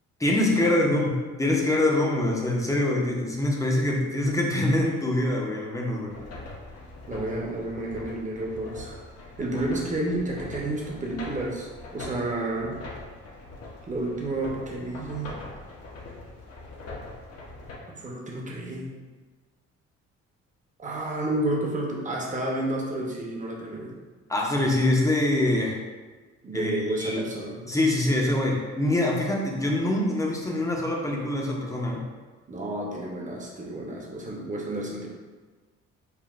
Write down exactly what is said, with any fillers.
Tienes que ver The Room, tienes que ver The Room, güey. O sea, en serio, güey. Es una experiencia que tienes que tener en tu vida, güey, al menos, güey. La voy a, la voy a poner en el Dropbox. El problema es que hay ya que han visto películas. O sea, lo último que vi fue lo último que vi. Ah, no me acuerdo qué fue lo último. Ah, estaba viendo Asteroid City, no la terminé. Asteroid City es de. De Wes Anderson. Sí, sí, sí, ese güey. Mira, fíjate, yo nunca no he visto ni una sola película de esa persona, güey. No, tiene buenas, tiene buenas. Wes Anderson.